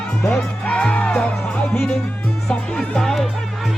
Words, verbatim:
เดินจับขาอีกทีหนึ่งสับที่ซ้าย